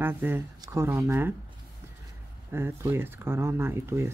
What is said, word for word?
razy koronę. Tu jest korona i tu jest